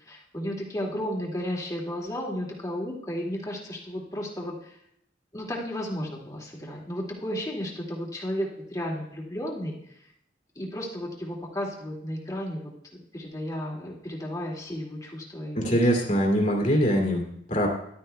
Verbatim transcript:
У нее такие огромные горящие глаза, у нее такая улыбка, и мне кажется, что вот просто вот, ну так невозможно было сыграть. Ну вот такое ощущение, что это вот человек вот реально влюбленный, и просто вот его показывают на экране, вот передая, передавая все его чувства и эмоции. Интересно, а не могли ли они про